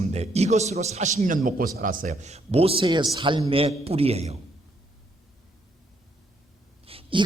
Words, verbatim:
이것으로 사십 년 먹고 살았어요. 모세의 삶의 뿌리예요.